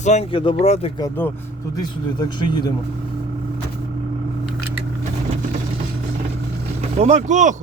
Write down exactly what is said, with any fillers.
Саньки, до братика, до туди-сюди, так що їдемо. По Макоху!